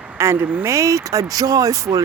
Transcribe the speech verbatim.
and make a joyful